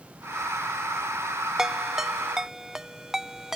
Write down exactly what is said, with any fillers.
(no speech)